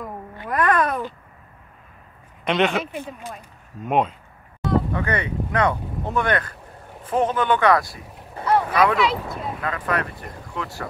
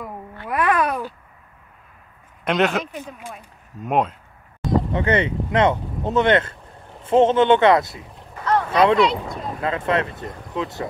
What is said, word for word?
Oh, wow. En weer... Ik vind het mooi. Mooi. Oké, okay, nou, onderweg. Volgende locatie. Oh, gaan we doen. Naar het vijvertje. Goed zo.